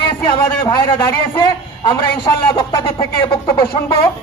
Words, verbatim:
আমাদের ভাইরা দাঁড়িয়েছে, আমরা ইনশাআল্লাহ বক্তাদের থেকে বক্তব্য শুনবো।